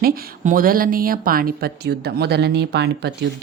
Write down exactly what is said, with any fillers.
ಮೊದಲನೆಯ ಪಾಣಿಪತ್ ಯುದ್ಧ ಮೊದಲನೆಯ ಪಾಣಿಪತ್ ಯುದ್ಧ